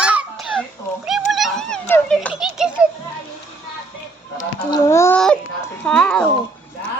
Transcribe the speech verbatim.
Hindi mo na yung how?